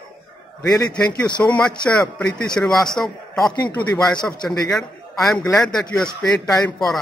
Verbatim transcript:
Really, thank you so much, uh, Preeti Srivastav, talking to the Voice of Chandigarh. I am glad that you have spared time for us.